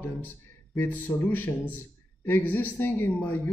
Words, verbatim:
with solutions existing in my